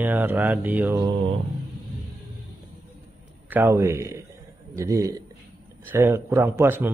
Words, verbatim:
Radio K W. Jadi saya kurang puas